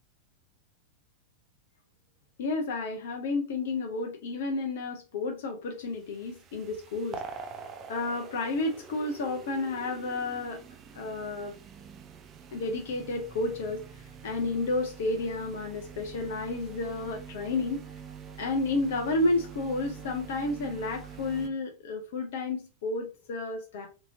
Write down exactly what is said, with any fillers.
Yes, I have been thinking about even in uh, sports opportunities in the schools. Uh, private schools often have uh, uh, dedicated coaches, an indoor stadium, and a specialized uh, training. And in government schools, sometimes a lack full uh, full time sports uh, staff.